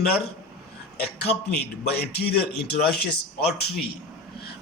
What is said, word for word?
accompanied by anterior interosseous artery